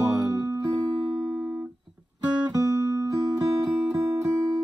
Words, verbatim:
one.